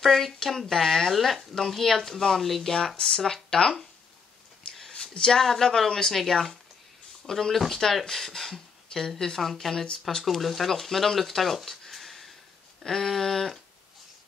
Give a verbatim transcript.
Faber Cambell, de helt vanliga svarta. Jävlar vad de är snygga. Och de luktar... Okej, hur fan kan ett par skor lukta gott? Men de luktar gott. Uh,